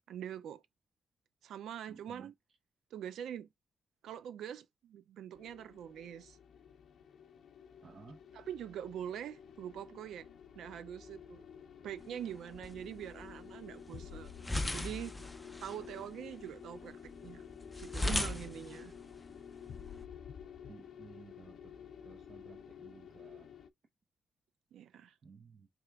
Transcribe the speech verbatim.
Ada kok. Sama, cuman tugasnya kalau tugas bentuknya tertulis. Uh-huh. Tapi juga boleh berupa proyek. Nah, bagus itu. Baiknya gimana? Jadi biar anak-anak enggak bosan. Jadi tahu teori juga tahu prakteknya. Itu bang intinya. Hmm, tahu prakteknya juga. Ya. Hmm.